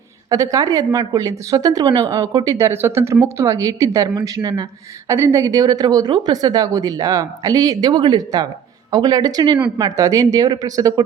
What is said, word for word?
ಅದಕ್ಕಾಗಿ ಅದು ಮಾಡ್ಕೊಳ್ಳಿ ಅಂತ ಸ್ವತಂತ್ರವನ್ನು ಕೊಟ್ಟಿದ್ದಾರೆ, ಸ್ವತಂತ್ರ ಮುಕ್ತವಾಗಿ ಇಟ್ಟಿದ್ದಾರೆ ಮನುಷ್ಯನನ್ನು. ಅದರಿಂದಾಗಿ ದೇವ್ರ ಹತ್ರ ಹೋದರೂ ಪ್ರಸಾದ ಆಗೋದಿಲ್ಲ. ಅಲ್ಲಿ ದೆವ್ವಗಳಿರ್ತಾವೆ, ಅವುಗಳ ಅಡಚಣೆಯನ್ನು ಉಂಟು ಮಾಡ್ತಾವೆ. ಅದೇನು ದೇವರ ಪ್ರಸಾದ ಕೊಟ್ಟು